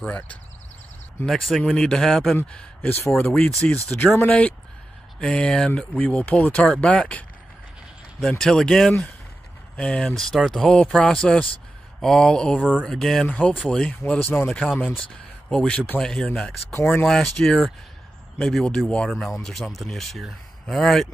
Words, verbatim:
Correct. Next thing we need to happen is for the weed seeds to germinate, and we will pull the tarp back, then till again, and start the whole process all over again. Hopefully, let us know in the comments what we should plant here next. Corn last year, maybe we'll do watermelons or something this year. All right.